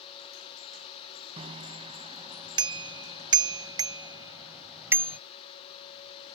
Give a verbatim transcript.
(no speech)